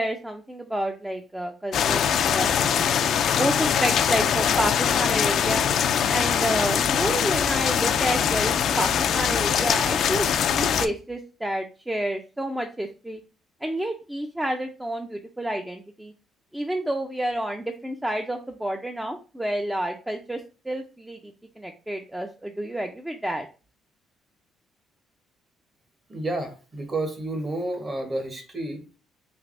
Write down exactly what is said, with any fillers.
There's something about like uh, cultures that both aspects like of Pakistan and India. And uh, you know, when I look at well, Pakistan and India, I see two places that share so much history, and yet each has its own beautiful identity. Even though we are on different sides of the border now, well, our cultures still feel deeply connected. Uh, so do you agree with that? Yeah, because you know uh, the history.